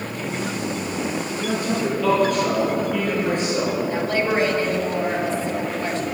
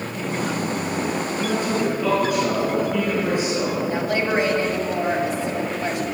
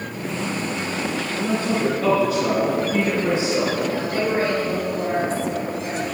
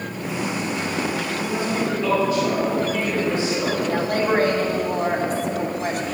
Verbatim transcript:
Now, Labor Day anymore.